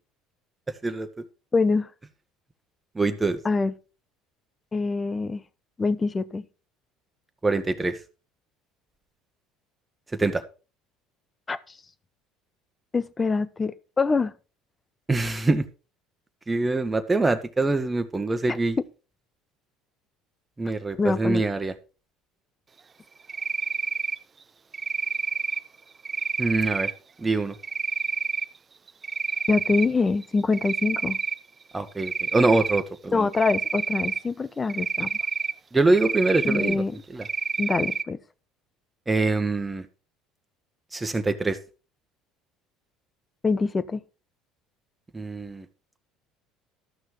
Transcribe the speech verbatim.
Hace rato. Bueno, Voy a dos. ver, eh, veintisiete. Cuarenta y tres. Setenta. Espérate. ugh, ¿Qué matemáticas? Me, me pongo serio y me Me voy retas a en mi poner. área. Mm, a ver, di uno. Ya te dije, cincuenta y cinco. Ah, ok, ok. Oh, no, otro, otro, No, pregunta. otra vez, otra vez. Sí, porque haces trampa. Yo lo digo primero, yo lo digo, Eh, tranquila. Dale, pues. Em, sesenta y tres. Veintisiete. Mm,